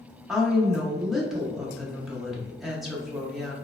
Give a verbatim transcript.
I know little of the nobility, answered Florian.